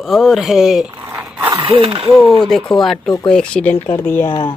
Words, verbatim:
और है बूम। ओ देखो ऑटो को एक्सीडेंट कर दिया।